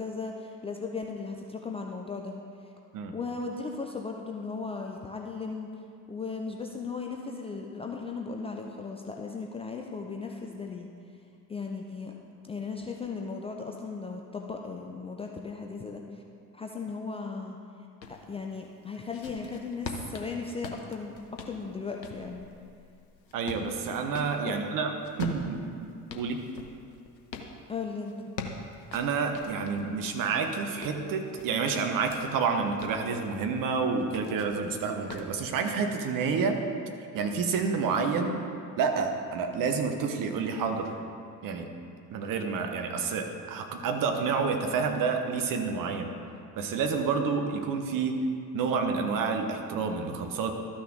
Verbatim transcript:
كذا الاسباب يعني اللي هتتراكم على الموضوع ده، امم وهوديله فرصه برضه ان هو يتعلم، ومش بس ان هو ينفذ ال- الامر اللي انا بقول له عليه وخلاص، لا لازم يكون عارف هو بينفذ ده ليه. يعني يعني انا شايفه ان الموضوع ده اصلا لو اتطبق، موضوع التربيه الحديثه ده، حاسه ان هو يعني هيخلي هيخلي الناس سويه نفسيه اكتر اكتر من دلوقتي يعني. ايوه بس انا يعني انا قولي قول لي انت. انا يعني مش معاكي في حته، يعني ماشي انا معاكي طبعا ان التربيه الحديثه مهمه وكده كده لازم تستخدم كده، بس مش معاكي في حته ان هي يعني في سن معين لا انا لازم الطفل يقول لي حاضر، يعني من غير ما يعني اصل هق- ابدا اقنعه ويتفاهم، ده ليه سن معين، بس لازم برضو يكون في نوع من انواع الاحترام، النقاصات